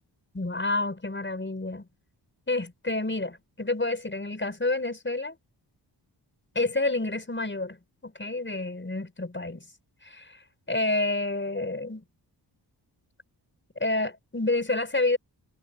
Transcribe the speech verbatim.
Wow, qué maravilla. Este, mira, ¿qué te puedo decir? En el caso de Venezuela, ese es el ingreso mayor, ¿ok? De, de nuestro país. Eh, eh, Venezuela se ha